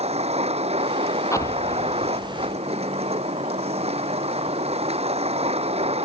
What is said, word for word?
(no speech)